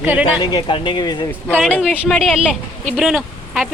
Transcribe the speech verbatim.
Karna ಕರ್ಣಿಗೆ wish ಮಾಡಿ ಅಲ್ಲೇ ಇಬ್ರು.